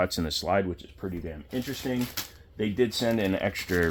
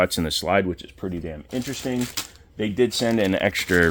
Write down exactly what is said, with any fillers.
in the slide, which is pretty damn interesting. They did send an extra